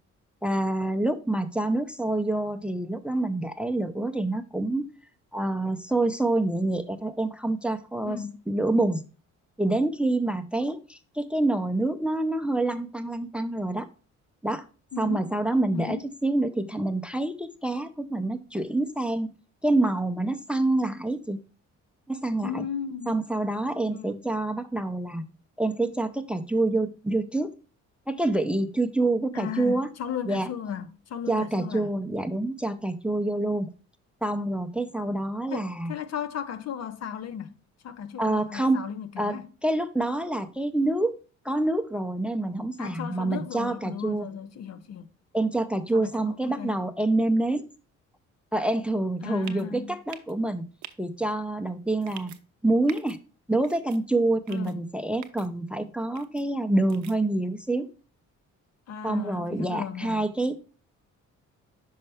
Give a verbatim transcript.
Và lúc mà cho nước sôi vô thì lúc đó mình để lửa thì nó cũng uh, sôi sôi nhẹ nhẹ thôi, em không cho uh, lửa bùng. Thì đến khi mà cái cái cái nồi nước nó nó hơi lăn tăn lăn tăn rồi đó đó, xong rồi sau đó mình để chút xíu nữa thì mình thấy cái cá của mình nó chuyển sang cái màu mà nó săn lại chị, nó săn lại. Xong sau đó em sẽ cho, bắt đầu là em sẽ cho cái cà chua vô vô trước, cái cái vị chua chua của cà à, chua. Cho luôn dạ. cà chua à? Cho luôn cho cà, cà chua, à? Dạ đúng, cho cà chua vô luôn. Xong rồi cái sau đó là thế là cho cho cà chua vào xào lên à? Cho cà chua à, không xào lên à, cái lúc đó là cái nước có nước rồi nên mình không xào, à, cho, mà cho mình cho rồi, cà chua rồi, rồi, chị hiểu, chị hiểu. Em cho cà chua xong cái okay. bắt đầu em nêm nếm. à, em thường thường à. dùng cái cách đó của mình thì cho đầu tiên là muối nè. Đối với canh chua thì à. mình sẽ cần phải có cái đường hơi nhiều xíu. À, xong rồi dạ hai cái